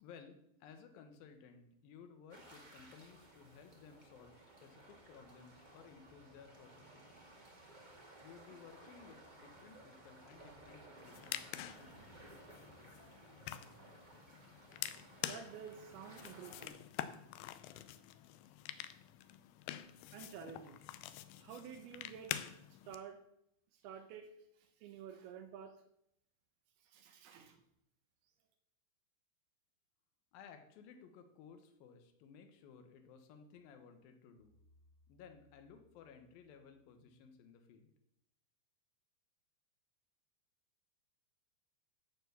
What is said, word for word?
Well, as a consultant, you would work with companies to help them solve specific problems or improve their processes. You would be working with different people and different situations. That does sound interesting and challenging. How did you get start started in your current path? I actually took a course first to make sure it was something I wanted to do. Then I looked for entry level positions in the field.